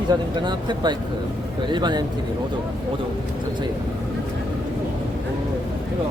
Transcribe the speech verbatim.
자전거나 펫바이크, 그 일반 엠티비 모두 모두 장착이 됩니다. 이거